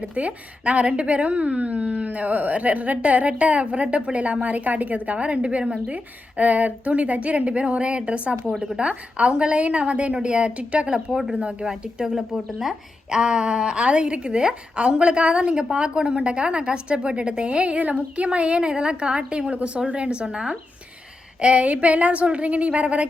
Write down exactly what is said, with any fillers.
எடுத்து நாங்கள் ரெண்டு பேரும் ரெட்டை ரெட்டை ரெட்டை பிள்ளைல மாதிரி காட்டிக்கிறதுக்காக ரெண்டு பேரும் வந்து துணி தச்சு ரெண்டு பேரும் ஒரே ட்ரெஸ்ஸாக போட்டுக்கிட்டோம். அவங்களையும் நான் வந்து என்னுடைய டிக்டாக்கில் போட்டிருந்தேன். ஓகேவா, டிக்டாக்கில் போட்டிருந்தேன். அது இருக்குது. அவங்களுக்காக தான் நீங்கள் பார்க்கணுமெண்டாக்கா நான் கஷ்டப்பட்டு எடுத்தேன். இதில் முக்கியமாக ஏன் நான் இதெல்லாம் காட்டி உங்களுக்கு சொல்கிறேன்னு சொன்னால், இப்போ எல்லோரும் சொல்கிறீங்க நீ வர வர